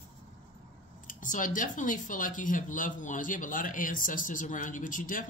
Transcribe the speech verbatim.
So I definitely feel like you have loved ones. You have a lot of ancestors around you, but you definitely